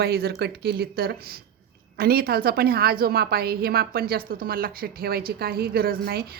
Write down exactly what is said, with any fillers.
ही जर कट केली तर. आणि इथालचा पण हा जो माप आहे हे माप पण जास्त तुम्हाला लक्षात ठेवायची काही गरज नाही.